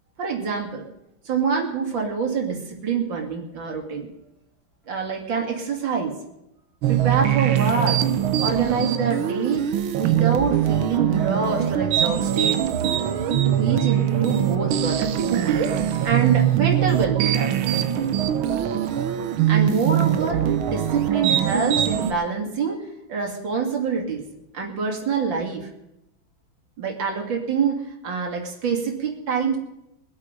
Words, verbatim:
For example, someone who follows a disciplined morning uh, routine, uh, like can exercise, prepare for work, organize their day without feeling rushed or exhausted, which improve both productivity and mental well-being. And moreover, discipline helps in balancing responsibilities and personal life by allocating uh, like specific time